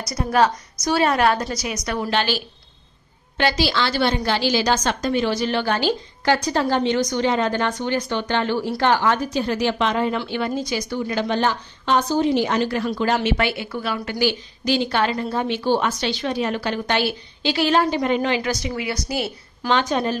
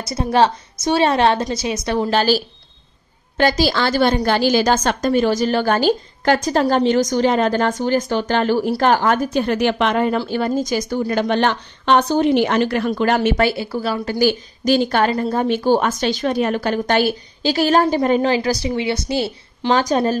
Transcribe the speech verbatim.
ఖచ్చితంగా సూర్యారాధన చేస్తూ ఉండాలి. ప్రతి ఆదివారం కానీ లేదా సప్తమి రోజుల్లో కానీ ఖచ్చితంగా మీరు సూర్యారాధన, సూర్య స్తోత్రాలు, ఇంకా ఆదిత్య హృదయ పారాయణం ఇవన్నీ చేస్తూ ఉండడం వల్ల ఆ సూర్యుని అనుగ్రహం కూడా మీపై ఎక్కువగా ఉంటుంది. దీని కారణంగా మీకు అష్టైశ్వర్యాలు కలుగుతాయి. ఇక ఇలాంటి మరెన్నో ఇంట్రెస్టింగ్ వీడియోస్ని మా ఛానల్